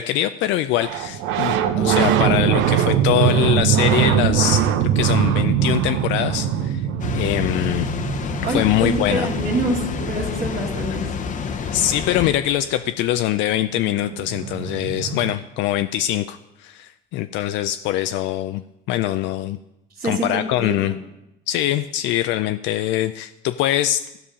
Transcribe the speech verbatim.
querido, pero igual, o sea, para lo que fue toda la serie, las creo que son veintiuna temporadas, em, fue Oye, muy pensé que buena. eran menos, pero sí son bastantes. Sí, pero mira que los capítulos son de veinte minutos, entonces, bueno, como veinticinco. Entonces, por eso, bueno, no Se comparada sienten cortos. con... Sí, sí, realmente tú puedes